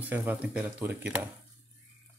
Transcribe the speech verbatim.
Observar a temperatura aqui da